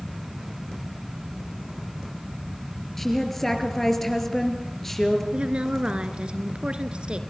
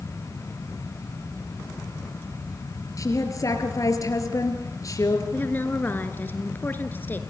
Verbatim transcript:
She had sacrificed husband, children. We have now arrived at an important stage.